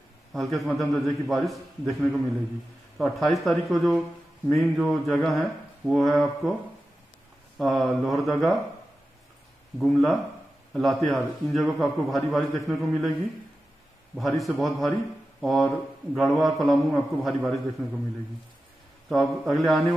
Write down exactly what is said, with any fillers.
हल्के से मध्यम दर्जे की बारिश देखने को मिलेगी। तो अट्ठाईस तारीख को जो मेन जो जगह है वो है आपको लोहरदगा, गुमला, लातेहार, इन जगहों पर आपको भारी बारिश देखने को मिलेगी, भारी से बहुत भारी, और गढ़वा और पलामू में आपको भारी बारिश देखने को मिलेगी। तो अब अगले आने